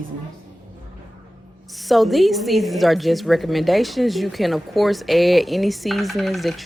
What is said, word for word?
So these seasons are just recommendations. You can, of course, add any seasonings that